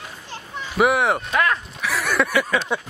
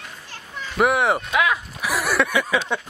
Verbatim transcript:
Boo! Ah!